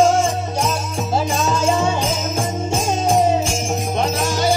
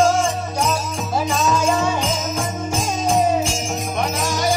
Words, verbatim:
बनाया है मंदिर बनाया